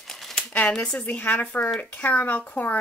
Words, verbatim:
And this is the Hannaford Caramel Corn